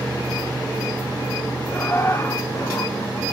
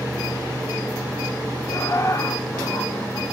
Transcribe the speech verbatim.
(no speech)